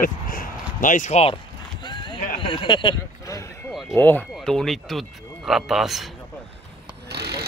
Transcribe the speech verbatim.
Naiskar! Åh, oh, tog ni ut ratas.